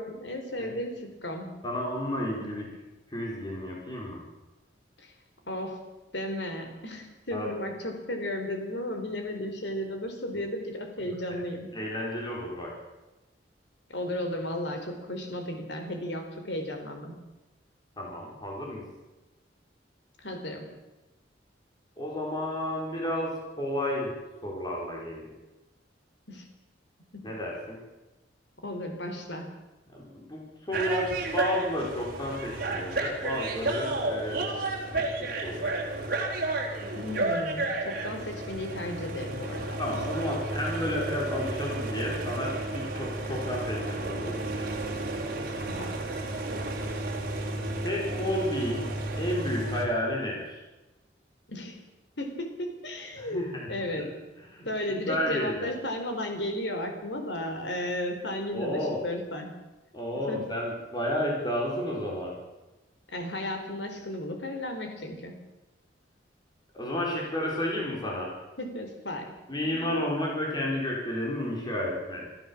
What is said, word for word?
En sevdiğim sitcom. Sana onunla ilgili bir quiz game yapayım mı? Of deme. Şimdi Ha, bak çok seviyorum dedim ama bilemediğim şeyler olursa diye de biraz heyecanlıyım. eğlenceli olur bak. Olur olur vallahi çok hoşuma da gider. Hadi yap çok heyecanlandım. Tamam, hazır mısın? Hazırım. O zaman biraz kolay sorularla geleyim. Ne dersin? Olur başla. Bu sorular bazıları çoktan seçildi. Bazıları Çoktan seçmeliyi tercih ederim bu arada. tamam, o zaman hem böyle biraz alışalım diye sana ilk çok, çoktan seçildi. Ted Bundy'nin en büyük hayali nedir? Evet. Böyle direkt Böyle. cevapları saymadan geliyor aklıma da. Ee, sen yine de Oo. şıkları say. Oo, sen bayağı iddialısın o zaman. E, hayatının aşkını bulup evlenmek çünkü. O zaman şıkları sayayım mı sana? Say. Mimar olmak ve kendi gökdelenini inşa etmek.